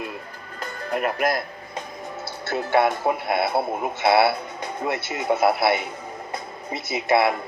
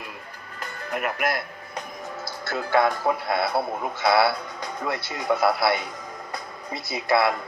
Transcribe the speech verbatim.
อันดับแรกคือการค้นหาข้อมูลลูกค้าด้วยชื่อภาษาไทยวิธีการ